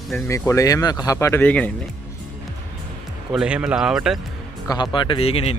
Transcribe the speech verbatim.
දැන් මේ කොළ එහෙම කහපාට වේගෙන ඉන්නේ. කොළ එහෙම ලාවට කහපාට වේගෙන ඉන්නේ.